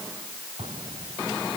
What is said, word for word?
(no speech)